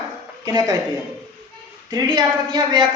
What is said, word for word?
किन्हें कहते हैं। थ्री डी आकृतियां वे